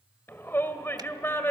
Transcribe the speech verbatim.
(no speech)